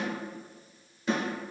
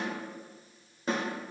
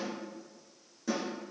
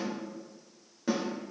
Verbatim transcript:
(no speech)